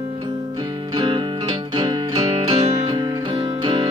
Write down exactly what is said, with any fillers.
(no speech)